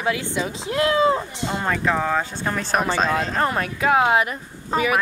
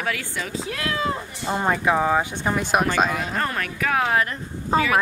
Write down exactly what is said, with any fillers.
Everybody's so cute. Oh my gosh, it's gonna be so oh exciting. God. Oh my god. Oh we are my